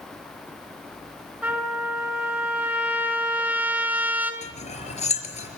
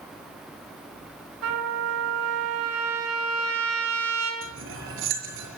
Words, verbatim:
(no speech)